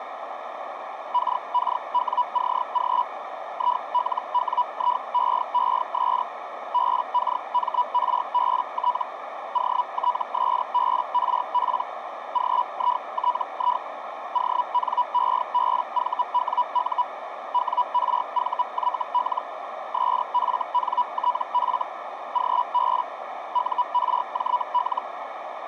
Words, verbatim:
(no speech)